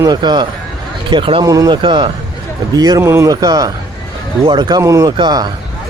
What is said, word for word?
नका, खेकडा म्हणू नका, बियर म्हणू नका, वडका म्हणू नका,